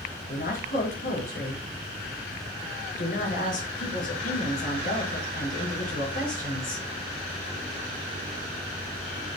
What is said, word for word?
Do not quote poetry. Do not ask people's opinions on delicate and individual questions.